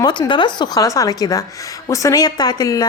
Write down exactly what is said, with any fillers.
الطماطم ده بس وخلاص على كده. والصينيه بتاعت